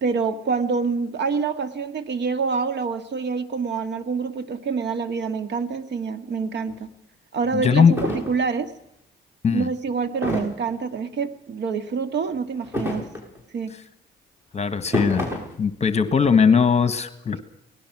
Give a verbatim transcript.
Pero cuando hay la ocasión de que llego a aula o estoy ahí como en algún grupo y todo, es que me da la vida, me encanta enseñar, me encanta. Ahora doy Yo no... clases particulares, no Mm, es igual, pero me encanta, también es que lo disfruto, no te imaginas. Sí, claro, sí. Pues yo por lo menos